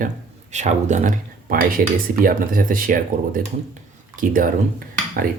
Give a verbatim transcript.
একটা সাবুদানার পায়েসের রেসিপি আপনাদের সাথে শেয়ার করব। দেখুন কি দারুণ। আর এই